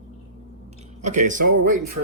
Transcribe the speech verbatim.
Okay, so we're waiting for